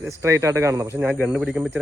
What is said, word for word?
Straight ആയിട്ട് കാണുന്നത്. പക്ഷെ ഞാൻ ഗണ്ണ് പിടിക്കുമ്പോൾ